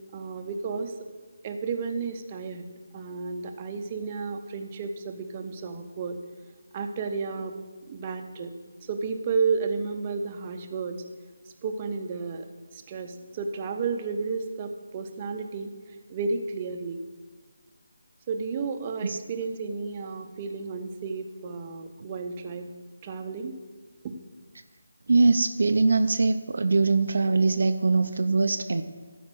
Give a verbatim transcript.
uh, because everyone is tired and the ice in a friendships becomes awkward after a bad trip. So people remember the harsh words spoken in the stress. So travel reveals the personality very clearly. So do you uh, Yes. experience any uh, feeling unsafe uh, while tri- traveling? Yes, feeling unsafe during travel is like one of the worst